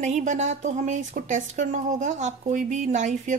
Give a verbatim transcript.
नहीं बना तो हमें इसको टेस्ट करना होगा। आप कोई भी नाइफ या